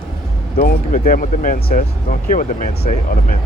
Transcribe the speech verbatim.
Don't give a damn what the men says. Don't care what the men say or the men